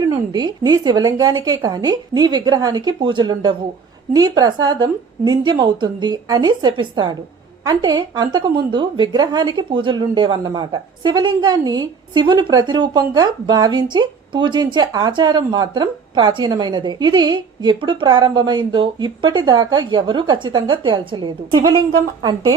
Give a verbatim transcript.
నుండి నీ శివలింగానికే కాని నీ విగ్రహానికి పూజలుండవు, నీ ప్రసాదం నింద్యమవుతుంది అని శపిస్తాడు. అంటే అంతకుముందు విగ్రహానికి పూజలుండేవన్నమాట. శివలింగాన్ని శివుని ప్రతిరూపంగా భావించి పూజించే ఆచారం మాత్రం ప్రాచీనమైనదే. ఇది ఎప్పుడు ప్రారంభమైందో ఇప్పటిదాకా ఎవరూ ఖచ్చితంగా తేల్చలేదు. శివలింగం అంటే